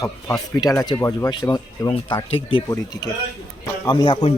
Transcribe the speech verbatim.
hospital আছে বজবজ এবং এবং তার ঠিক বিপরীত দিকে আমি এখন